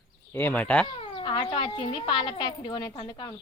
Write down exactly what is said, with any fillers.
ఏమట auto వచ్చింది పాల packet కొనేందుకు